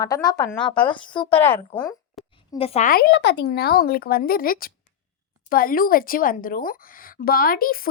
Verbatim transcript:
மட்டும்தான் பண்ணணும், அப்போ தான் சூப்பராக இருக்கும். இந்த சாரியில் பார்த்திங்கன்னா உங்களுக்கு வந்து ரிச் பல்லு வச்சு வந்துடும். Body full